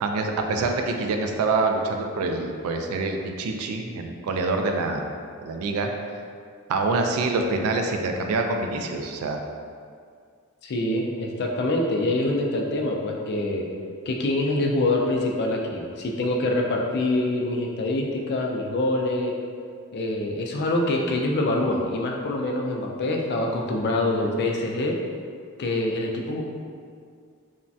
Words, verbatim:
A mes- a pesar de que Guillén estaba luchando por el, por el ser el Pichichi, el goleador de la, de la liga, aún así los penales se intercambiaban con Vinicius. O sea, Sí, exactamente. Y ahí es donde está el tema, pues que, que quién es el jugador principal aquí. Si tengo que repartir mis estadísticas, mis goles, eh, eso es algo que, que ellos lo evalúan. Y más por lo menos Mbappé estaba acostumbrado en el P S G, que el equipo